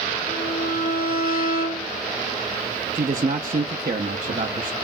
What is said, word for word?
She does not seem to care much about herself.